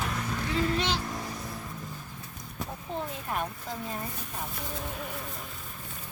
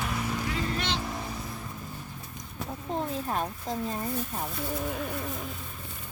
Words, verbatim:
ตัวผู้มีเขาตัวเมียไม่มีเขา